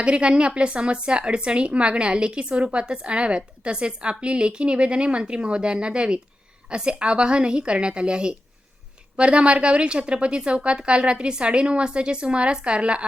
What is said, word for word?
नागरिकांनी आपल्या समस्या, अडचणी, मागण्या लेखी स्वरूपातच आणाव्यात, तसेच आपली लेखी निवेदने मंत्री महोदयांना द्यावीत, असे आवाहनही करण्यात आले आहे। वर्धा मार्गावरील छत्रपती चौकात काल रात्री साडेनऊ वाजताच्या सुमारास कारला